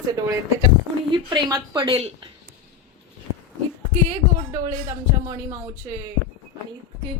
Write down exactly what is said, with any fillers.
डोळे, त्याच्यात कुणीही प्रेमात पडेल. इतके गोड डोळे आमच्या मणी माऊचे आणि इतके